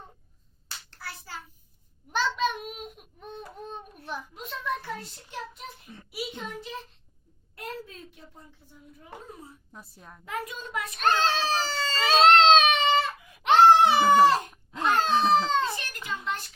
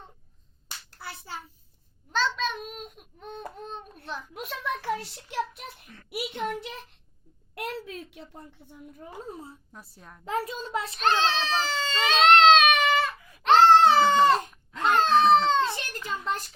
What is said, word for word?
Başla. Bak ben bu, bu, bu. Bu sefer karışık yapacağız. İlk önce en büyük yapan kazanır, olur mu? Nasıl yani? Bence onu başka yere yapalım. Böyle. Bir şey diyeceğim, başka